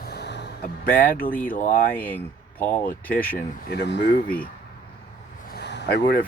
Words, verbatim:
a badly lying politician in a movie. I would have